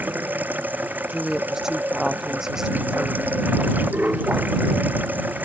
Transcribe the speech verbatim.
Juliet was too proud to insist on food.